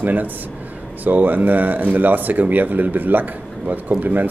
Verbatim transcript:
minutes. So in the, in the last second we have a little bit luck, but compliments